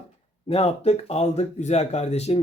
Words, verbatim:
Ne yaptık? Aldık güzel kardeşim.